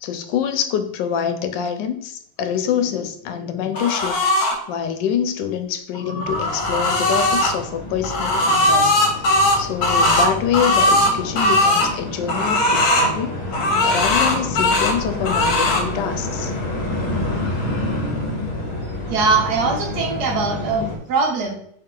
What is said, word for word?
So, schools could provide the guidance, resources, and the mentorship while giving students freedom to explore the topics of a personal interest. So, that way, the education becomes a journey of discovery rather than a sequence of a mandatory tasks. Yeah, I also think about a problem